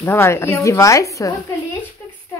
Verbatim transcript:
Давай, я раздевайся. Вот колечко, кстати.